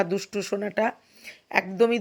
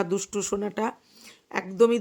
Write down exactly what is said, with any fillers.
দুষ্টু সোনাটা একদমই